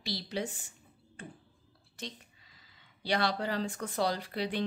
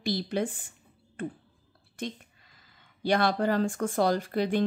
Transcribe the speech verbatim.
T plus two. ठीक, यहाँ पर हम इसको सॉल्व कर देंगे।